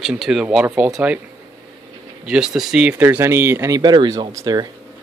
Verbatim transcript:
into the waterfall type just to see if there's any any better results there.